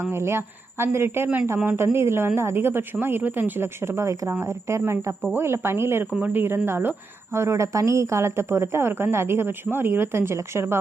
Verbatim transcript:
இல்லையா, அந்த retirement amount வந்து இதில் வந்து அதிகபட்சமாக இருபத்தஞ்சு லட்சம் ரூபாய் வைக்கிறாங்க. ரிட்டையர்மெண்ட் அப்போவோ இல்லை பணியில் இருக்கும்போது இருந்தாலோ அவரோட பணி காலத்தை பொறுத்து அவருக்கு வந்து அதிகபட்சமாக ஒரு இருபத்தஞ்சு லட்சம் ரூபாய்